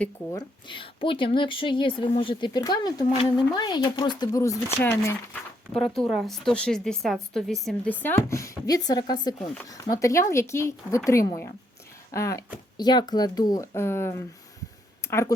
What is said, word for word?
декор. Потім, ну якщо є, ви можете пергамент, у мене немає, я просто беру звичайний температура сто шістдесят - сто вісімдесят від сорока секунд. Матеріал, який витримує. Я кладу аркуш